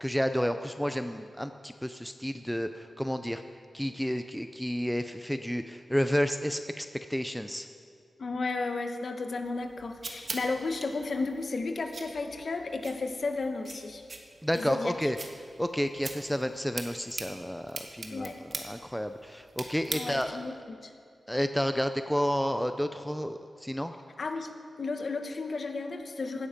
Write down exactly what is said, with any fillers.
que j'ai adoré. En plus, moi, j'aime un petit peu ce style de, comment dire, qui, qui, qui, qui fait du reverse expectations. Ouais, ouais, ouais, c'est totalement d'accord. Mais alors, oui, je te confirme, du coup, c'est lui qui a fait Fight Club et qui a fait Seven aussi. D'accord, ok. Ok, qui a fait Seven, Seven aussi, c'est un euh, film ouais. euh, incroyable. Ok, et ouais, t'as regardé quoi d'autre sinon? Ah oui, l'autre film que j'ai regardé, c'était